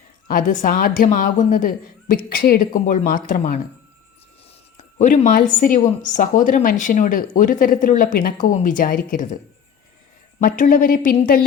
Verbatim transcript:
അത് സാധ്യമാകുന്നത് ഭിക്ഷയെടുക്കുമ്പോൾ മാത്രമാണ്. ഒരു മാത്സര്യവും സഹോദര മനുഷ്യനോട് ഒരു തരത്തിലുള്ള പിണക്കവും വിചാരിക്കരുത്. മറ്റുള്ളവരെ പിന്തള്ളി